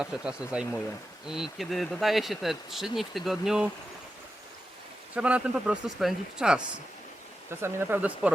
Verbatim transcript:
zawsze czasu zajmuje. I kiedy dodaje się te trzy dni w tygodniu, trzeba na tym po prostu spędzić czas. Czasami naprawdę sporo